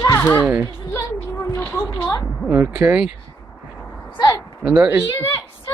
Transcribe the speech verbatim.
Dad, there's a landing on your GoPro. Okay. So, and that is.